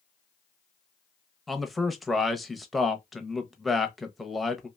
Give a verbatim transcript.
On the first rise he stopped and looked back at the light